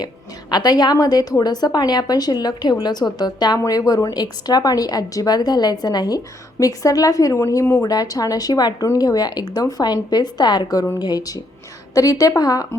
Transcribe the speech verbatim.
आता यामध्ये थोडंसं पाणी आपण शिल्लक ठेवलंच होतं, त्यामुळे वरून एक्स्ट्रा पाणी अजिबात घालायचं नाही। मिक्सरला फिरवून ही मूग डाळ छान अशी वाटून घेऊया, एकदम फाईन पेस्ट तयार करून घ्यायची। तर इथे पहा